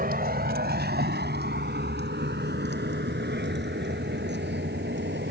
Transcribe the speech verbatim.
(no speech)